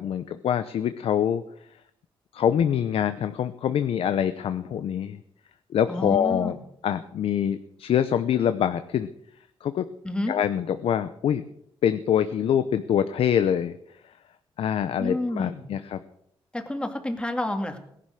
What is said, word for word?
เหมือนกับว่าชีวิตเขาเขาไม่มีงานทำเขาเขาไม่มีอะไรทำพวกนี้แล้วอ๋อพออ่ามีเชื้อซอมบี้ระบาดขึ้นเขาก็อือฮึกลายเหมือนกับว่าอุ๊ยเป็นตัวฮีโรเป็นตัวเท่เลยอาอะอืไรประมมาณเนี้ยครับแต่คุณบอกเขาเป็นพระรองเหรอ